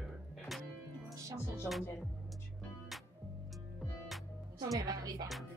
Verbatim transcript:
像是中间的那个球，后面还有一把。